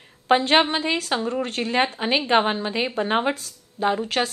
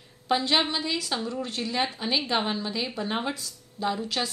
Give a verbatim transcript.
पंजाबमध्ये संगरूर जिल्ह्यात अनेक गावांमध्ये बनावट दारूच्या